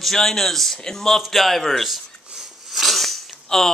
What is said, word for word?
vaginas and muff divers.